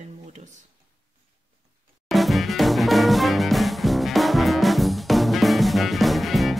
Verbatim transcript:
Modus.